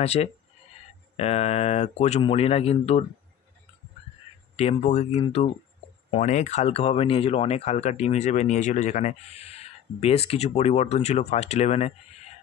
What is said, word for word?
আছে। কোচ মলিনা কিন্তু টেম্পোকে কিন্তু অনেক হালকাভাবে নিয়েছিল, অনেক হালকা টিম হিসেবে নিয়েছিল, যেখানে বেশ কিছু পরিবর্তন ছিল ফার্স্ট ইলেভেনে।